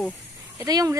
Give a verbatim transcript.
Ito yung